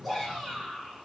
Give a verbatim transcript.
(no speech)